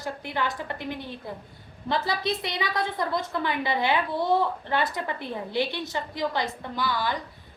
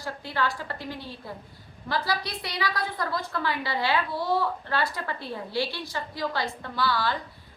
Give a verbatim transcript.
शक्ति राष्ट्रपति में निहित है। मतलब कि सेना का जो सर्वोच्च कमांडर है वो राष्ट्रपति है, लेकिन शक्तियों का इस्तेमाल